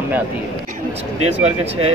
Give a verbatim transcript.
में आती है। देश भर के छः